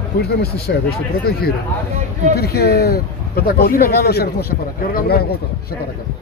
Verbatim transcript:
που ήρθαμε στη ΣΕΒΕ, στο πρώτο γύρο, υπήρχε πολύ μεγάλος αριθμός, σε παρακαλώ. Σε παρακαλώ.